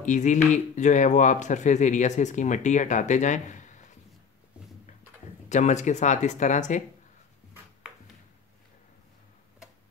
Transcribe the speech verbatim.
Easily जो है वो आप सरफेस एरिया से इसकी मिट्टी हटाते जाएं चम्मच के साथ इस तरह से।